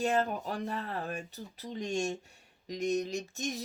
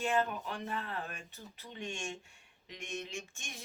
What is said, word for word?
Hier, on a euh, tous tous les, les, les petits